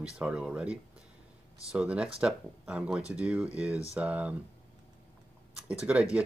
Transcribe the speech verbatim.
We started already. So the next step I'm going to do is, um, it's a good idea